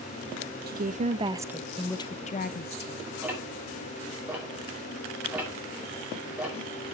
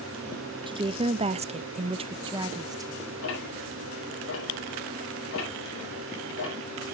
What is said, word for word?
She gave him a basket in which were dragons.